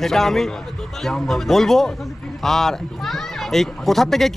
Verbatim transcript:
সেটা আমি বলবো। আর এই কোথা থেকে